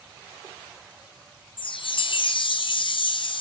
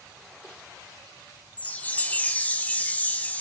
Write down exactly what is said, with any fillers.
(no speech)